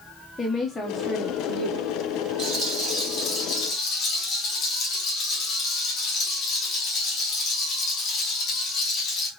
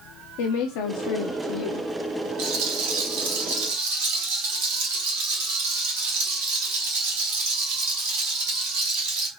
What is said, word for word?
It may sound strange to you.